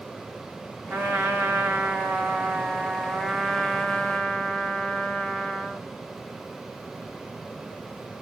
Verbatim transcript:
(no speech)